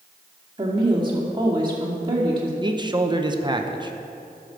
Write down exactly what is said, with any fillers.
Her meals were always from thirty to... Each shouldered his package.